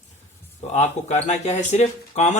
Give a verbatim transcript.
तो आपको करना क्या है, सिर्फ कॉमन